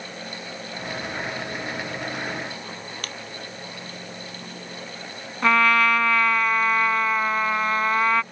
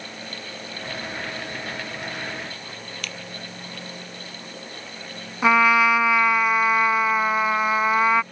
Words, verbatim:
(no speech)